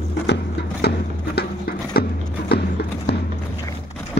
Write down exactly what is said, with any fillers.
(no speech)